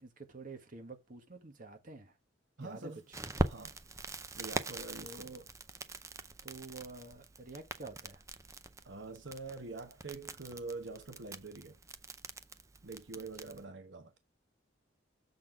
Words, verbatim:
इसके थोड़े फ्रेमवर्क पूछ लो तुमसे आते हैं, हाँ याद है कुछ? हाँ तो तो रिएक्ट क्या होता है? सर रिएक्ट एक जावास्क्रिप्ट लाइब्रेरी है, लाइक यूआई वगैरह बनाने का काम आता है।